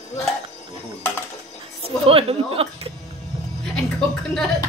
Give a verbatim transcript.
What? Soy milk. And coconut.